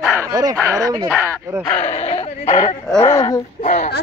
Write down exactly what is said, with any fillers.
अरे अरे अरे अरे